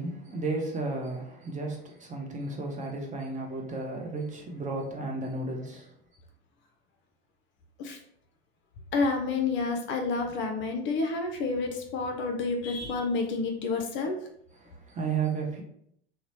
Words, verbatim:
There's uh, just something so satisfying about the rich broth and the noodles. Ramen, yes, I love ramen. Do you have a favorite spot or do you prefer making it yourself? I have a